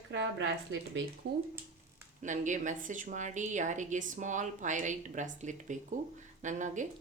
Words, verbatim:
ಚಕ್ರ ಬ್ರಾಸ್ಲೆಟ್ ಬೇಕು ನನಗೆ ಮೆಸೇಜ್ ಮಾಡಿ. ಯಾರಿಗೆ ಸ್ಮಾಲ್ ಪೈರೈಟ್ ಬ್ರಾಸ್ಲೆಟ್ ಬೇಕು ನನಗೆ